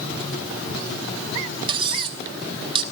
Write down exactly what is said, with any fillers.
(no speech)